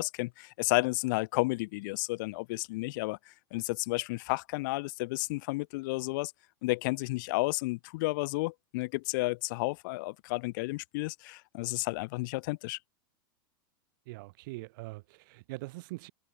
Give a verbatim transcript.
auskennen. Es sei denn, es sind halt Comedy-Videos, so dann obviously nicht. Aber wenn es jetzt zum Beispiel ein Fachkanal ist, der Wissen vermittelt oder sowas und der kennt sich nicht aus und tut aber so, ne, gibt's ja zuhauf, äh, grad wenn Geld im Spiel ist, dann ist es halt einfach nicht authentisch. Ja, okay. Äh, ja, das ist 'n